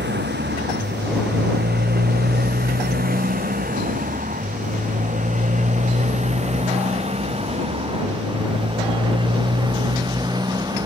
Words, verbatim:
(no speech)